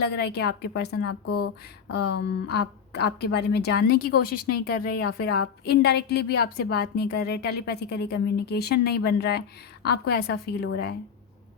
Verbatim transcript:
लग रहा है कि आपके पर्सन आपको आप आपके बारे में जानने की कोशिश नहीं कर रहे, या फिर आप इनडायरेक्टली भी आपसे बात नहीं कर रहे, टेलीपैथिकली कम्युनिकेशन नहीं बन रहा है, आपको ऐसा फील हो रहा है।